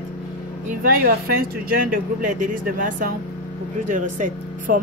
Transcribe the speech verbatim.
Invite your friends to join the groupe Les Délices de ma sang pour plus de recettes.